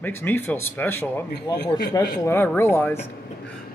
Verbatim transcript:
Makes me feel special. I'm a lot more special than I realized.